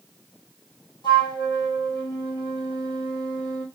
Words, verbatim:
(no speech)